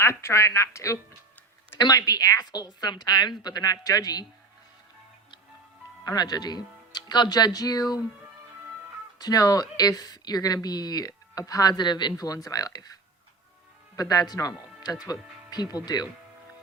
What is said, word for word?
I'm trying not to. They might be assholes sometimes, but they're not judgy. I'm not judgy. I'll judge you to know if you're gonna be a positive influence in my life. But that's normal. That's what people do.